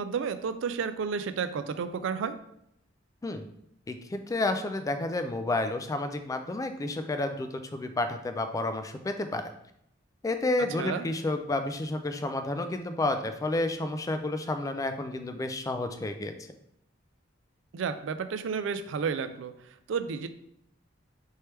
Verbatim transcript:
মাধ্যমে তথ্য শেয়ার করলে সেটা কতটা উপকার হয়? হুম, এক্ষেত্রে আসলে দেখা যায় মোবাইল ও সামাজিক মাধ্যমে কৃষকেরা দ্রুত ছবি পাঠাতে বা পরামর্শ পেতে পারে। এতে আচ্ছা। দলিল কৃষক বা বিশেষজ্ঞের সমাধানও কিন্তু পাওয়া যায়, ফলে সমস্যাগুলো সামলানো এখন কিন্তু বেশ সহজ হয়ে গিয়েছে। যাক, ব্যাপারটা শুনে বেশ ভালোই লাগলো। তো ডিজিটাল